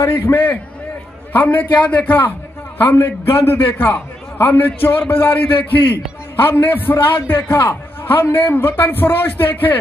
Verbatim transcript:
तारीख में हमने क्या देखा? हमने गंद देखा, हमने चोर बाजारी देखी, हमने फराड देखा, हमने वतन फरोश देखे।